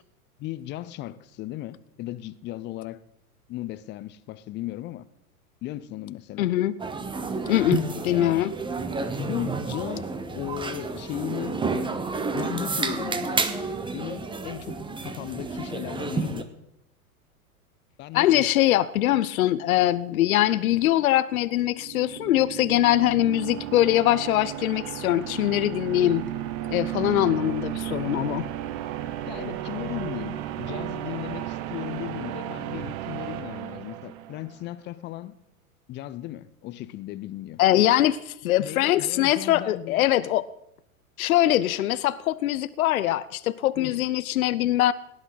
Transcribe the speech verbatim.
Bir caz şarkısı değil mi? Ya da c- caz olarak mı bestelenmiş ilk başta bilmiyorum ama. Biliyor musun onu Hı mesela? hı. Mm-mm, bilmiyorum. Caz e, şeyini nasıl söyleyeyim? Benim en çok kafamdaki şeylerden biri. Ben nasıl Bence şey yap biliyor musun? Ee, yani bilgi olarak mı edinmek istiyorsun yoksa genel hani müzik böyle yavaş yavaş girmek istiyorum. Kimleri dinleyeyim e, falan anlamında bir sorun o bu. Ya evet kimleri dinleyeyim? Caz dinlemek istiyorum dediğimde ben belli kimleri dinlemem lazım. Mesela Frank Sinatra falan caz değil mi? O şekilde biliniyor. Ee, yani F- Böyle Frank böyle caz Sinatra dendiğinde evet o şöyle düşün. Mesela pop müzik var ya işte pop hı, müziğin içine bilmem